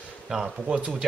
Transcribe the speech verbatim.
那不过助教